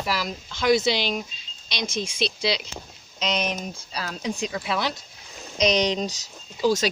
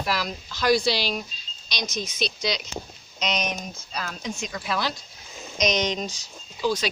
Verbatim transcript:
um, hosing, antiseptic and um, insect repellent, and also